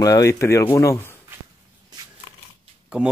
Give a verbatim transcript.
¿Me la habéis pedido alguno?